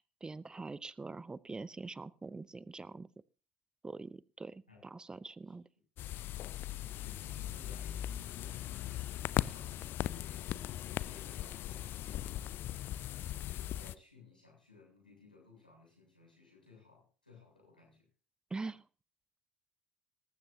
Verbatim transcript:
边开车，然后边欣赏风景这样子，所以对，打算去那里。在去你想去的目的地的路上的心情，其实最好最好的，我感觉。